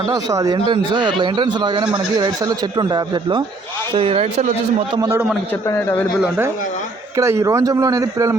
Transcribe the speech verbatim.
So అది entrance. అట్లా entrance రాగానే మనకి రైట్ సైడ్లో చెట్లు ఉంటాయి యాప్ చెట్లు. సో ఈ రైట్ సైడ్లో వచ్చేసి మొత్తం అందరూ మనకి చెట్లు అనేవి అవైలబుల్ ఉంటాయి. ఇక్కడ ఈ రోంచంలో అనేది పిల్లలు